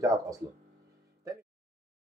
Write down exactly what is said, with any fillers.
Дякую.